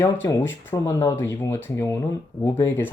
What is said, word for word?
비항증 오십 퍼센트만 나와도 이분 같은 경우는 오백에